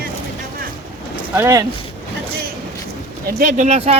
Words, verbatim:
Alin? Ate. Hindi, doon lang sa